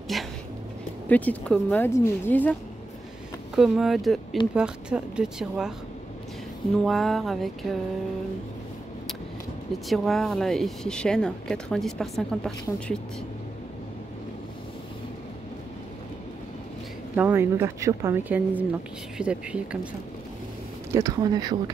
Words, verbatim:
Petite commode, ils nous disent. Commode, une porte, deux tiroirs. Noir avec euh, les tiroirs là, effet chêne. quatre-vingt-dix par cinquante par trente-huit. Là on a une ouverture par mécanisme, donc il suffit d'appuyer comme ça. quatre-vingt-neuf euros.